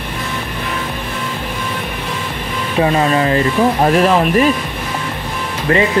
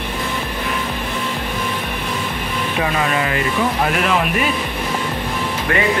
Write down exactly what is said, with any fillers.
Turn on இருக்கும். அதுதான் வந்து பிரேக்